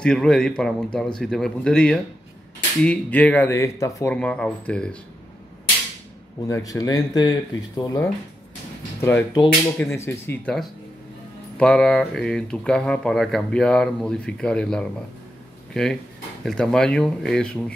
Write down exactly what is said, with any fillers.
Estoy ready para montar el sistema de puntería y llega de esta forma a ustedes. Una excelente pistola, trae todo lo que necesitas para eh, en tu caja para cambiar, modificar el arma. ¿Okay? El tamaño es un